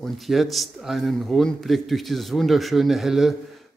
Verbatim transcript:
und jetzt einen Rundblick durch dieses wunderschöne helle